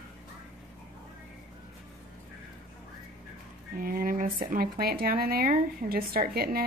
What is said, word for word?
And I'm going to set my plant down in there and just start getting it